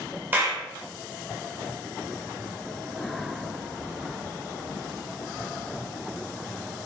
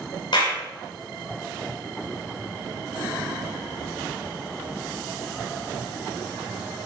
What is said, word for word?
(no speech)